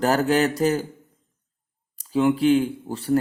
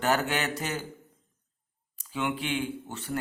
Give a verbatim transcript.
डर गए थे क्योंकि उसने